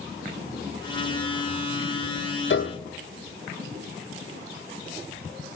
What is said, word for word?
(no speech)